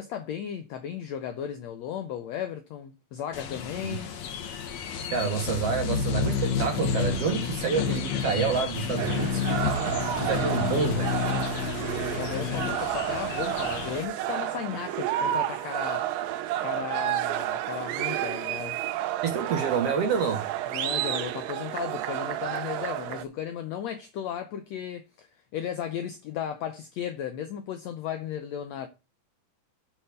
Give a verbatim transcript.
Tá bem, tá bem de jogadores, né? O Lomba, o Everton, Zaga também. Cara, a nossa zaga, a nossa zaga é um espetáculo, cara. De onde que saiu aquele Micael lá dos Estados Unidos? Tá muito bom, velho. O Grêmio tá nessa nhaca de contra-atacar para velho. Eles estão com o Jeromel ainda não? Não, o Jeromel tá aposentado, o Kahneman tá na reserva. Mas o Kahneman não é titular porque ele é zagueiro da parte esquerda, mesma posição do Wagner Leonardo.